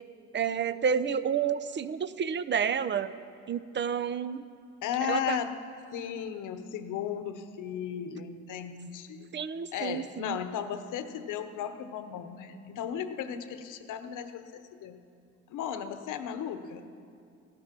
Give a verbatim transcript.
é, teve o segundo filho dela. Então, ela tá. Ah, sim, o segundo filho, entendi. Sim, sim, É, não, sim. então você se deu o próprio bombom, né? Então o único presente que ele te dá, na verdade, você se deu. Mona, você é maluca?